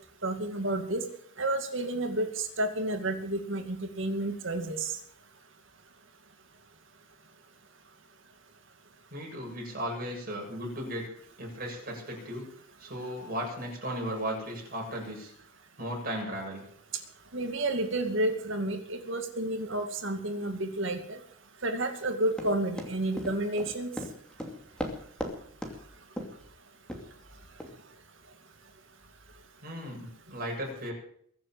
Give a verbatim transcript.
Talking about this, I was feeling a bit stuck in a rut with my entertainment choices. Me too. It's always uh, good to get a fresh perspective. So, what's next on your watch list after this? More time travel. Maybe a little break from it. It was thinking of something a bit lighter, perhaps a good comedy. Any recommendations? Hmm, lighter fare.